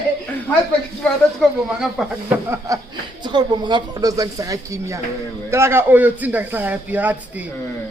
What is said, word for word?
Hapa kisipanda tuko bomanga pardon. Tuko bomanga pardon sang sanga kimia. Talaga oyo tinda sanga pirate te.